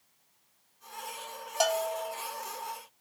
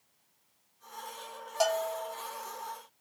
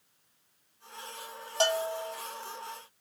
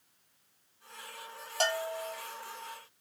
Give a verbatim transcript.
(no speech)